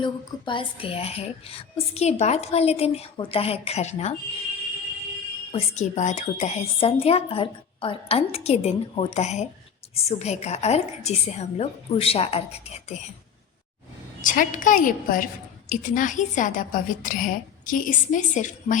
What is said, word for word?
लोगों के पास गया है। उसके बाद वाले दिन होता है खरना, उसके बाद होता है संध्या अर्घ और अंत के दिन होता है सुबह का अर्घ, जिसे हम लोग उषा अर्घ कहते हैं। छठ का ये पर्व इतना ही ज़्यादा पवित्र है कि इसमें सिर्फ